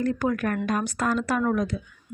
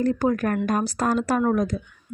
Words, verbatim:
ഇപ്പോൾ രണ്ടാം സ്ഥാനത്താണുള്ളത്.